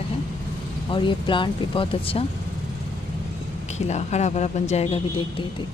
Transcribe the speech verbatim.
है और ये प्लांट भी बहुत अच्छा खिला हरा भरा बन जाएगा अभी देखते ही देखते।